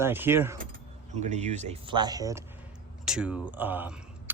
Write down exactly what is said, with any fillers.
Right here, I'm gonna use a flathead to um,